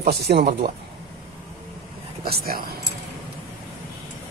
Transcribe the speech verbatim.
Posisi nomor dua. Kita setel.